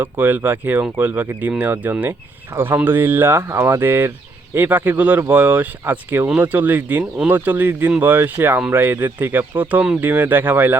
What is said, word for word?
কোয়েল পাখি এবং কোয়েল পাখির ডিম নেওয়ার জন্যে। আলহামদুলিল্লাহ আমাদের এই পাখিগুলোর বয়স আজকে উনচল্লিশ দিন। উনচল্লিশ দিন বয়সে আমরা এদের থেকে প্রথম ডিমে দেখা পাইলাম।